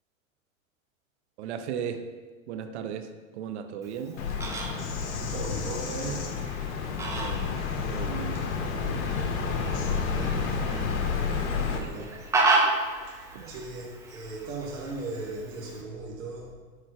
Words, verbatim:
Hola Fede, buenas tardes, ¿cómo andas? ¿Todo bien? Todo bien, ¿vos también? Bien, todo bien. Che, eh, estábamos hablando de Medio Segundo y todo.